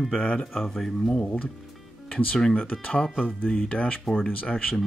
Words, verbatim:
bad of a mold, considering that the top of the dashboard is actually